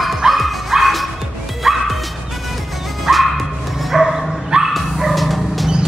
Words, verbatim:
(no speech)